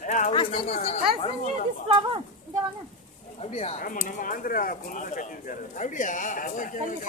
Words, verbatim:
அப்படியா? ஆமா, நம்ம ஆந்திரா பொண்ணு கட்டிருக்காரு. அப்படியா?